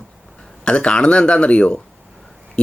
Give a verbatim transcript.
അത് കാണുന്നത് എന്താണെന്നറിയോ?